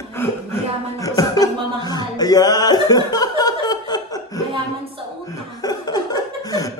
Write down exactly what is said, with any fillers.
Mayaman ako sa pagmamahal. Ayan. Mayaman sa utang.